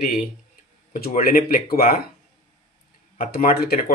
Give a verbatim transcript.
కొంచెం ఒళ్ళనొప్పులు ఎక్కువ, అత్తమాటలు తినకూడదు.